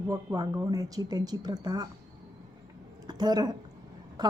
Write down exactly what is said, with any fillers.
युवक वागवण्याची त्यांची प्रथा. तर